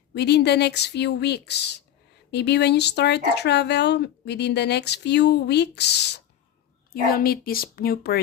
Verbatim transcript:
within the next few weeks. Maybe when you start to travel, within the next few weeks, you will meet this new person.